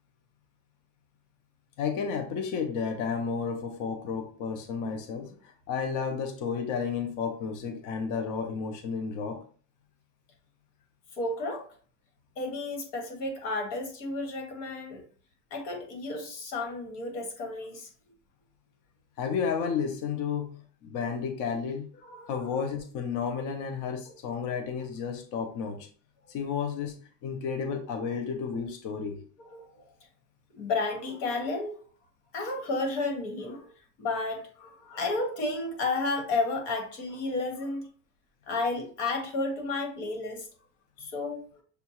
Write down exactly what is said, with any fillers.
I can appreciate that. I am more of a folk rock person myself. I love the storytelling in folk music and the raw emotion in rock. Folk rock? Any specific artist you would recommend? I could use some new discoveries. Have you ever listened to Brandy Khalil? Her voice is phenomenal and her songwriting is just top notch. She was this incredible ability to weave story. Brandy Carlin? I have heard her name, but I don't think I have ever actually listened. I'll add her to my playlist. So,